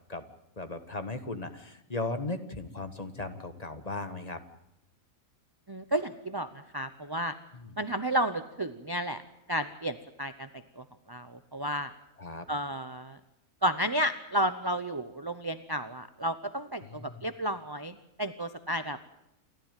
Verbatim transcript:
กับแบบแบบทำให้คุณน่ะย้อนนึกถึงความทรงจำเก่าๆบ้างไหมครับอืมก็อย่างที่บอกนะคะเพราะว่าอืมมันทำให้เรานึกถึงเนี่ยแหละการเปลี่ยนสไตล์การแต่งตัวของเราเพราะว่าเอ่ครับอก่อนหน้าเนี้ยเราเราอยู่โรงเรียนเก่าอะเราก็ต้องแต่งอืตัวแบบเรียบมร้อยแต่งตัวสไตล์แบบ